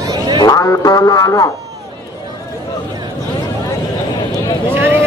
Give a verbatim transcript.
నలభై నాలుగు